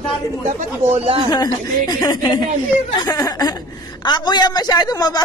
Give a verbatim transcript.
Dapat bola. Ah, kuya, masyado mababa.